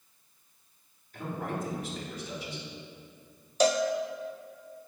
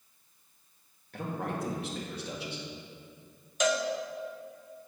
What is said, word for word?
I don't write the newspapers, Duchess.